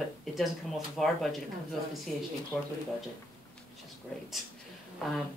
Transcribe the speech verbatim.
But it doesn't come off of our budget, it comes off the C H D corporate budget, which is great. Um,